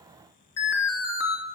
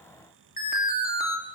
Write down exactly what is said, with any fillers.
(no speech)